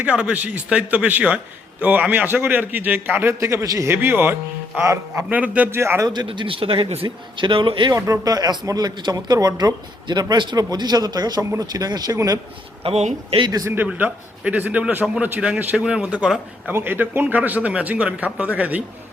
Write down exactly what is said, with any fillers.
থেকে আরও বেশি স্থায়িত্ব বেশি হয়। তো আমি আশা করি আর কি যে কাঠের থেকে বেশি হেভিও হয়। আর আপনাদের যে আরও যেটা জিনিসটা দেখাইতেছি সেটা হলো এই ওয়ার্ড্রোবটা এস মডেল একটি চমৎকার ওয়ার্ড্রোব, যেটা প্রাইস ছিল পঁচিশ হাজার টাকা, সম্পূর্ণ চিরাঙের সেগুনের। এবং এই ড্রেসিং টেবিলটা এই ড্রেসিং টেবিলটা সম্পূর্ণ চিরাঙের সেগুনের মধ্যে করা, এবং এটা কোন খাটের সাথে ম্যাচিং করে আমি খাটটাও দেখাই দিই।